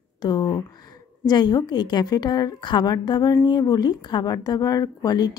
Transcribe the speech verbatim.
তো যাই হোক, এই ক্যাফেটার খাবার দাবার নিয়ে বলি। খাবার দাবার কোয়ালিটি